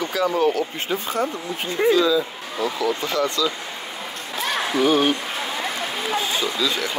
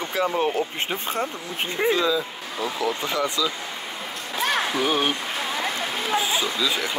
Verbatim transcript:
Op camera op je snuffel gaan, dan moet je niet... Uh... Oh god, daar gaat ze. Uh... Zo, dit is echt...